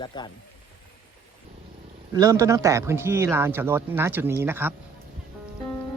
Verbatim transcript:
ละกันเริ่มต้นตั้งแต่พื้นที่ลานจอดรถณจุดนี้นะครับ